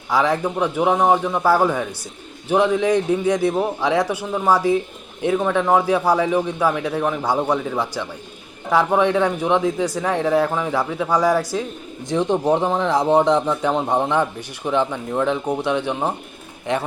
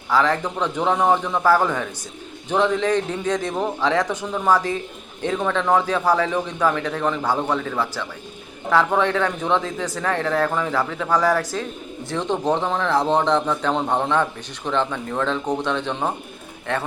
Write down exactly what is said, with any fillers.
আর একদম পুরো জোড়া নেওয়ার জন্য পাগল হয়ে রয়েছে। জোড়া দিলেই ডিম দিয়ে দিব। আর এত সুন্দর মাদি এরকম একটা নর দিয়ে ফালাইলেও কিন্তু আমি এটা থেকে অনেক ভালো কোয়ালিটির বাচ্চা পাই। তারপরও এটার আমি জোড়া দিতেছি না, এটার এখন আমি ধাপড়িতে ফালাই রাখছি। যেহেতু বর্তমানের আবহাওয়াটা আপনার তেমন ভালো না, বিশেষ করে আপনার নিউ অ্যাডাল্ট কবুতরের জন্য। এখন